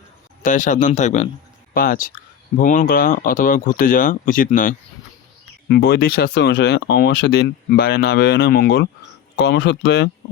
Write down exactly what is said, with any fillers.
তাই সাবধান থাকবেন। পাঁচ, ভ্রমণ করা অথবা ঘুরতে যাওয়া উচিত নয়। বৈদিক শাস্ত্র অনুসারে অমাবস্যার দিন বাইরে না বেরোনোই মঙ্গল। কর্মসূত্রে